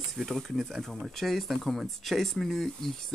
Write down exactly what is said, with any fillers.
Wir drücken jetzt einfach mal Chase, dann kommen wir ins Chase-Menü. Ich